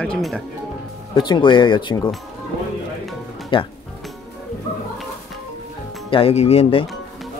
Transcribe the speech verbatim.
살집니다. 여친구예요, 여친구. 야, 야 여기 위에인데.